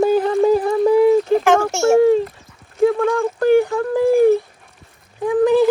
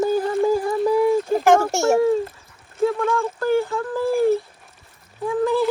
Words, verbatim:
Hammy, Hammy, Hammy, get Hammy. Get Hammy. Hammy.